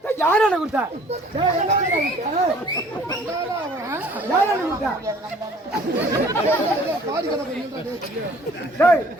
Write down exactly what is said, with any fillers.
யாரான கொடுத்தா யாரான கொடுத்தா